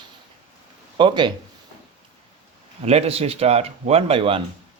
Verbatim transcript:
Okay, let us start one by one.